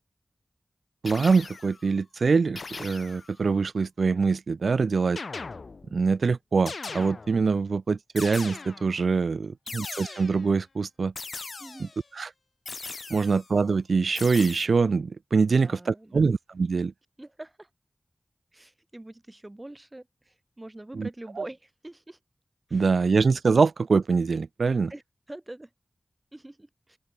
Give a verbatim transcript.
План какой-то или цель, э, которая вышла из твоей мысли, да, родилась, м, это легко. А вот именно воплотить в реальность- это уже, ну, совсем другое искусство. Тут можно откладывать и еще, и еще. Н понедельников так Да-да. много на самом деле. И будет ещё больше. Можно выбрать М-да. любой. Да, я же не сказал, в какой понедельник, правильно? Да-да-да.